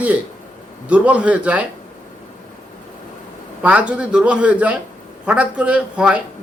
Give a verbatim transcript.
দিয়ে দুর্বল হয়ে যায়, পা যদি দুর্বল হয়ে যায়, হঠাৎ করে হয়